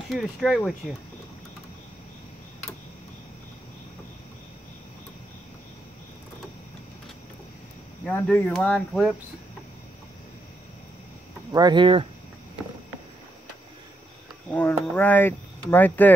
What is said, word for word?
Shoot it straight with you. You undo your line clips right here. One right, right there.